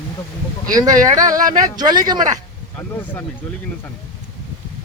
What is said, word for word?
இந்த இடம் எல்லாமே ஜொலிக்கும்டா. சந்தோஷம் சாமி, ஜொலிக்கணும் சாமி.